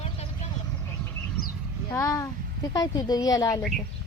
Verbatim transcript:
हा ते काय तिथं यायला आलं तर